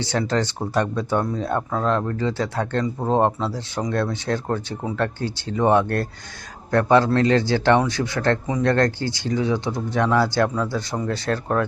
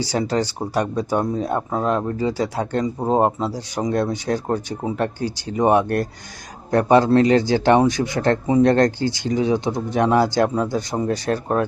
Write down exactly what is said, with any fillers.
Centre school থাকবে। তো আমি আপনারা ভিডিওতে থাকেন পুরো, আপনাদের সঙ্গে আমি শেয়ার করছি কোনটা কি ছিল আগে। পেপার মিলের যে টাউনশিপ সেটা কোন জায়গায় কি ছিল যতটুকু জানা আছে আপনাদের সঙ্গে শেয়ার করার